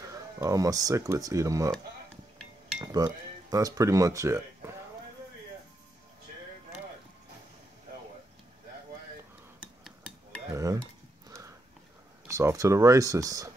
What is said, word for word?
All my cichlids eat them up. But that's pretty much it. And it's off to the races.